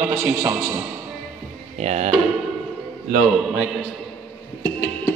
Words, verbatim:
Kasi yung sounds, no? Yan. Low, mic test.